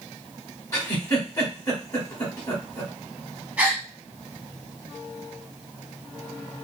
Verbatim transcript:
(no speech)